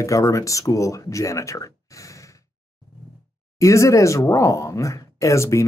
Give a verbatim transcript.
a government school janitor. Is it as wrong as being